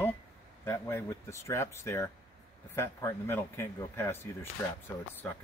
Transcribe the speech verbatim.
That way with the straps there, the fat part in the middle can't go past either strap, so it's stuck